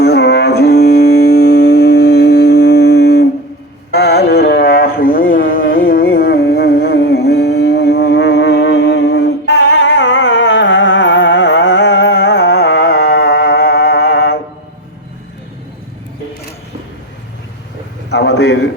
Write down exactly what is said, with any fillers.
আমাদের